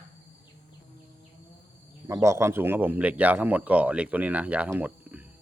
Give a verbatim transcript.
มาบอกความสูงครับผมเหล็กยาวทั้งหมดก็เหล็กตัวนี้นะยาวทั้งหมด